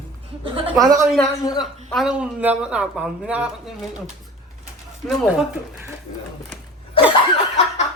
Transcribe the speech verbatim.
Paano kami na... Paano namatapang? Pinakakot niya. Ano mo?